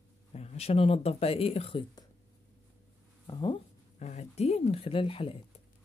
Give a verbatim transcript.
عشان انضف بقى ايه الخيط اهو، اعديه من خلال الحلقات.